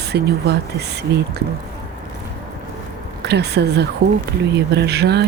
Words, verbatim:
синювате світло. Краса захоплює, вражає.